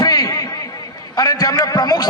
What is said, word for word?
અરે જેમને પ્રમુખ